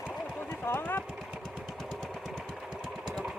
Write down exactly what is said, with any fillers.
ตัวที่สองครับ